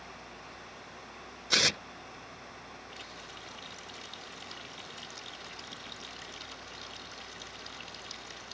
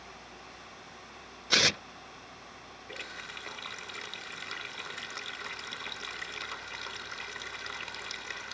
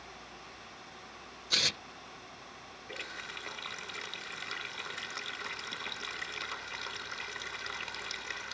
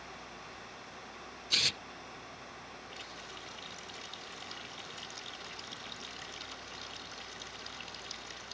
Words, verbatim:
(no speech)